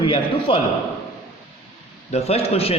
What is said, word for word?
we have to follow. The first question